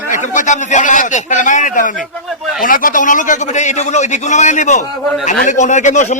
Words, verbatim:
ওনার কথা ওনার লোকের এটা কোনো এটা কোনো মানে নিবো আমি ওনাকে